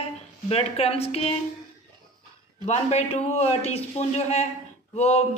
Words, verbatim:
Bread crumbs के हैं। One by two teaspoon जो है वो